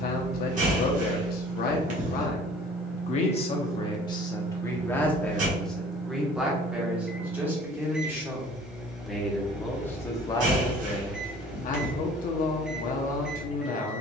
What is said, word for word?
found many photos, right in front. Green summer grapes and green raspberries and green blackberries just beginning to show. Made it most of the flight of the day. I've hoped along well on to an hour.